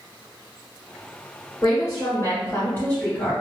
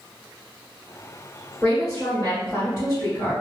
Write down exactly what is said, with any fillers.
Raven Strong Man climbing to a streetcar.